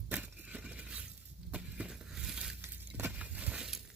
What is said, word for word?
(no speech)